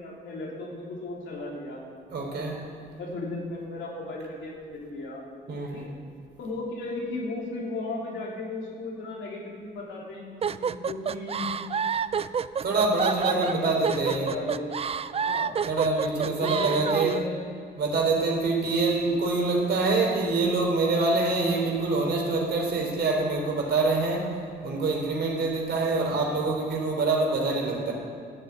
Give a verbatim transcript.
अपने लैपटॉप में कुछ और चला लिया, ओके। मैं थोड़ी देर में मेरा मोबाइल में गेम खेल लिया, तो वो क्या है कि वो फिर वहाँ पे जाके वो उसको इतना नेगेटिवली बताते हैं थोड़ा बड़ा चढ़ा बता देते हैं, थोड़ा मिर्ची मसाला लगा के बता देते हैं। फिर टीएम को यूँ लगता है कि ये लोग मेरे वाले हैं, ये बिल्कुल ऑनेस्ट वर्कर्स है, इसलिए आके मेरे को बता रहे हैं, उनको इंक्रीमेंट दे देता है और आप लोगों को फिर वो बराबर बताने लगता है।